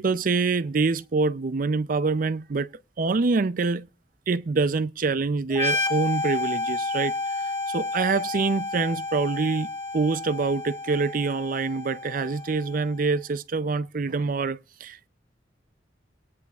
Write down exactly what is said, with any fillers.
People say they support women empowerment, but only until it doesn't challenge their own privileges, right? So I have seen friends proudly post about equality online, but hesitates when their sister want freedom or